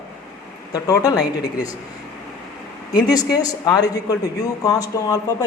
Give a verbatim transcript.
the total ninety degrees. In this case, r is equal to u cos two alpha by